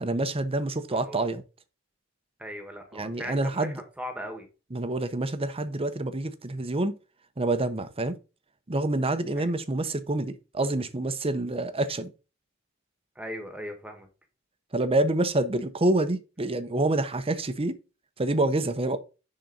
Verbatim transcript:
أنا المشهد ده أمّا شُفته قعدت إمم. أعيّط. أيوه، لأ هو يعني فعلًا أنا كان لحد مشهد صعب أوي. ما أنا باقول لك المشهد ده لحد دلوقتي لمّا بييجي في التلفزيون أنا بادمّع فاهم، رغم إن عادل إمام مش ممثل كوميدي، قصدي مش ممثل أكشن. أيوه، أيوه فاهمك. فلمّا يعمل مشهد بالقوة دي ب يعني وهو ما يضحّككش فيه، فدي معجزة فاهم؟